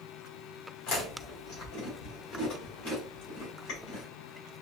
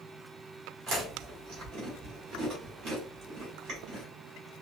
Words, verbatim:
(no speech)